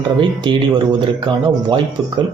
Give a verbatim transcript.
தேடி வருவதற்கான வாய்ப்புகள்